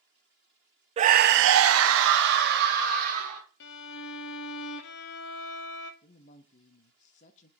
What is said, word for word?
In the monkey, such a